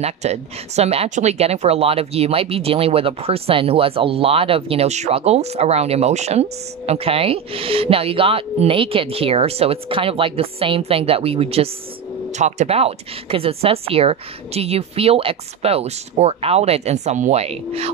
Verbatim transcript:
connected. So I'm actually getting for a lot of you, you might be dealing with a person who has a lot of, you know, struggles around emotions. Okay. Now you got naked here. So it's kind of like the same thing that we would just talked about, because it says here, do you feel exposed or outed in some way?